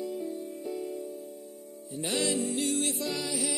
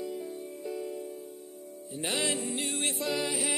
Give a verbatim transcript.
And I knew if I had